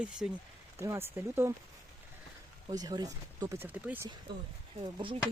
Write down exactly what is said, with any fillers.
Сьогодні тринадцяте лютого. Ось горить, топиться в теплиці. Ой, буржуйки